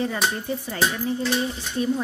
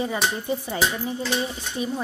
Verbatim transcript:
रख दिए थे फ्राई करने के लिए, स्टीम